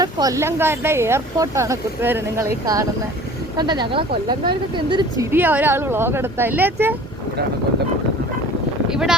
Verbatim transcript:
കൊല്ലംകാരുടെ എയർപോർട്ടാണ് കൂട്ടുകാർ നിങ്ങൾ ഈ കാണുന്നത്. കണ്ട ഞങ്ങളെ കൊല്ലംകാരുടെ എന്തൊരു ചിരിയാ ഒരാൾ വ്ളോഗ് എടുത്ത അല്ലേ അച്ഛേ. ഇവിടെ